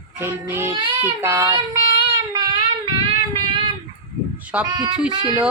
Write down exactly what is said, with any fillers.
Helmet, sticker সব কিছুই ছিল।